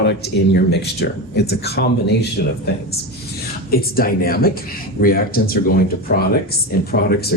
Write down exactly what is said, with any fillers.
product in your mixture. It's a combination of things. It's dynamic. Reactants are going to products, and products are